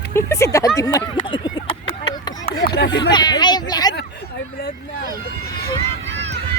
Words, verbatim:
Si Daddy Mike na. Daddy Mike. High blood. High blood na.